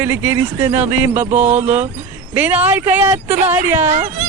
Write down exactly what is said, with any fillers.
Böyle genişten alayım baba oğlu. Beni arkaya attılar ya.